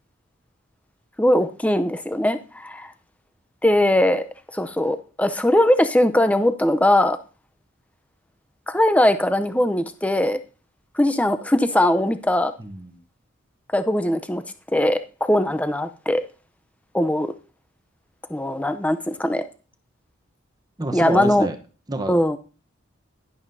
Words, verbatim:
すごい大きいんですよね。で、そうそう。あ、それを見た瞬間に思ったのが、海外から日本に来て、富士山、富士山を見たうん。外国人の気持ちってこうなんだなって思う。その、なん、なんつうんですかね。なんかそう、あ山の、れですね。なんか、うん、